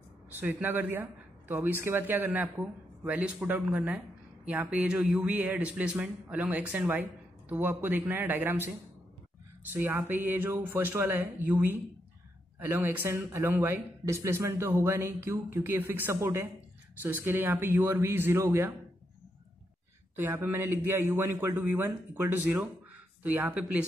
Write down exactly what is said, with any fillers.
सो इतना कर दिया। तो अब इसके बाद क्या करना है आपको, वैल्यूज पुट आउट करना है। यहाँ पे ये जो यू वी है displacement along x and Y, तो वो आपको देखना है डायग्राम से। सो so, यहाँ पे ये जो फर्स्ट वाला है you we along x and along Y, displacement तो होगा नहीं, क्यों, क्योंकि ये फिक्स सपोर्ट है। सो so, इसके लिए यहाँ पे यू और वी जीरो हो गया। तो यहाँ पे मैंने लिख दिया you one equal to we one equal to zero. तो यहाँ पे प्लेस